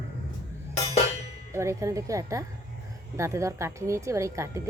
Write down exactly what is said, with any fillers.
এবার এখানে দেখো একটা দাঁতে ধর কাঠি নিয়েছি, এবার এই কাঠি দিয়ে